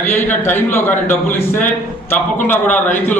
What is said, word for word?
సరైన టైంలో కానీ డబ్బులు ఇస్తే తప్పకుండా కూడా రైతులు